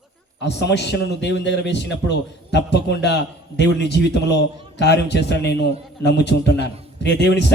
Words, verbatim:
ఆ సమస్యను నువ్వు దేవుని దగ్గర వేసినప్పుడు తప్పకుండా దేవుడి నీ జీవితంలో కార్యం చేస్తానని నేను నమ్ముచుంటున్నాను. ప్రియ దేవుని